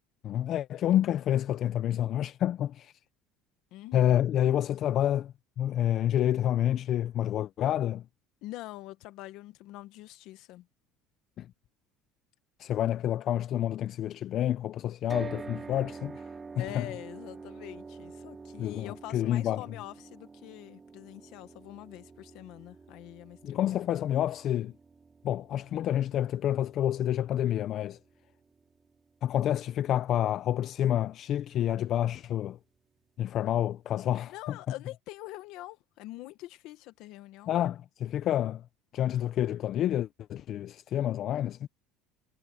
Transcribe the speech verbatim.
Uhum. É que a única referência que eu tenho também é Zona Norte. Uhum. É, e aí você trabalha é, em direito realmente como advogada? Não, eu trabalho no Tribunal de Justiça. Você vai naquele local onde todo mundo tem que se vestir bem, com roupa social, perfume forte, assim? É, exatamente. Só que eu Exato, faço aquele mais home embaixo. office do que presencial, só vou uma vez por semana. Aí é mais E como você tranquilo. faz home office? Bom, acho que muita gente deve ter perguntado isso para você desde a pandemia, mas acontece de ficar com a roupa de cima chique e a de baixo informal, casual? Não, eu, eu nem tenho reunião. É muito difícil eu ter reunião. Ah, você fica diante do quê? De planilhas, de sistemas online, assim?